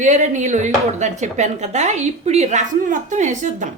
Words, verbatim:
వేరే నీళ్ళు వేయకూడదని చెప్పాను కదా. ఇప్పుడు ఈ రసం మొత్తం వేసేద్దాం.